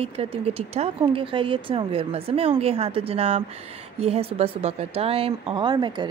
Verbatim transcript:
उम्मीद करती हूँ कि ठीक ठाक होंगे, खैरियत से होंगे और मज़े में होंगे। हाँ तो जनाब, ये है सुबह सुबह का टाइम और मैं कर